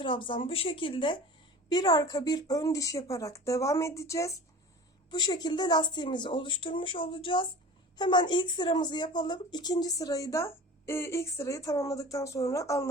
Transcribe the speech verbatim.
Trabzan bu şekilde bir arka bir ön diş yaparak devam edeceğiz. Bu şekilde lastiğimizi oluşturmuş olacağız. Hemen ilk sıramızı yapalım. İkinci sırayı da e, ilk sırayı tamamladıktan sonra anlatacağım.